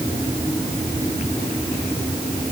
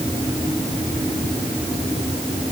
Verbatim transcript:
(no speech)